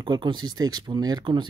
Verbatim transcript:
el cual consiste en exponer conocimientos